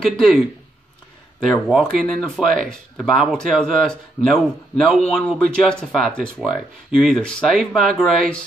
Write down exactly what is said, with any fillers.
could do. They're walking in the flesh. The Bible tells us no, no one will be justified this way. You're either saved by grace